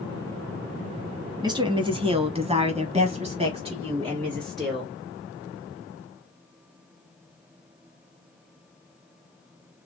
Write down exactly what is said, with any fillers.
Mister and Missus Hill desire their best respects to you and Missus Still.